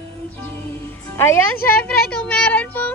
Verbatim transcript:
Ayan, syempre kung meron po